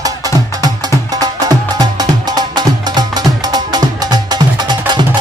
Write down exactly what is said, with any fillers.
(no speech)